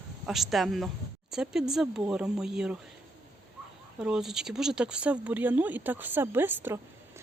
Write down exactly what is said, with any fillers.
аж темно. Це під забором мої розочки. Боже, так все в бур'яну і так все швидко.